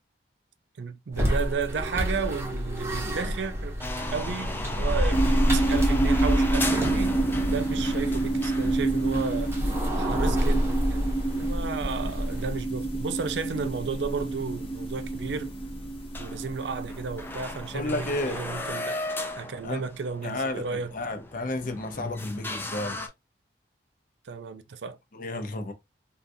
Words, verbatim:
ده ده ده ده حاجة، واللي بيدخر قوي اللي هو يمسك ألف جنيه يحوش ألف جنيه، ده مش شايفه بيكس، ده شايف إن هو حريص جدا يعني. إنما ده مش بيخطئ. بص أنا شايف إن الموضوع ده برضو موضوع كبير ولازم له قعدة كده وبتاع، فأنا شايف بقول إن لك إحنا المرة ايه، ممكن تعال أكلمك كده وننزل، إيه تعال رأيك؟ تعال تعال ننزل مع صاحبك البيت ازاي. تمام اتفقنا. يلا بقى.